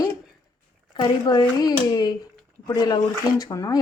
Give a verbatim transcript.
Curry పొయ్యి ఇప్పుడు ఇలా ఉడికించుకున్నాం.